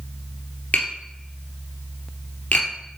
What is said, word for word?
(no speech)